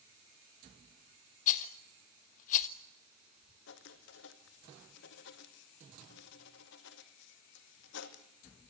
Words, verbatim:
(no speech)